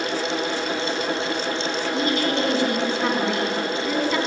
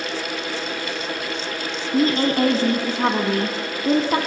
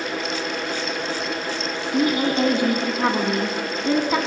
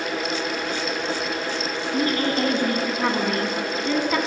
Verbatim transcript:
E A A G probably. We're stuck